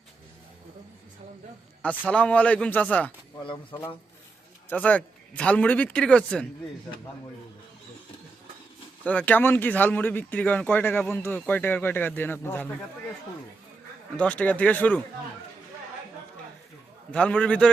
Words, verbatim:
আসসালামু আলাইকুম চাচা। ওয়ালাইকুম সালাম। চাচা ঝালমুড়ি বিক্রি করছেন? চাচা কেমন কি ঝালমুড়ি বিক্রি করেন? কয় টাকা পর্যন্ত, কয় টাকা কয় টাকা দেন আপনি ঝালমুড়ি? দশ টাকা থেকে শুরু। ঝালমুড়ির ভিতরে